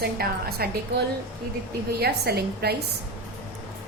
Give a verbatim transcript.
ਸਾਡੇ ਕੋਲ ਕੀ ਦਿੱਤੀ ਹੋਈ ਆ ਸੈਲਿੰਗ ਪ੍ਰਾਈਸ